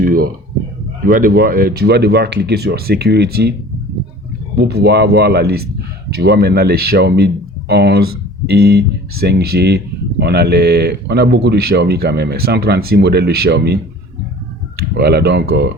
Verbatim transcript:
sur, tu vas devoir, euh, tu vas devoir cliquer sur Security pour pouvoir avoir la liste. Tu vois maintenant les Xiaomi onze i cinq G, on a les, on a beaucoup de Xiaomi quand même, cent trente-six modèles de Xiaomi. Voilà donc. Euh,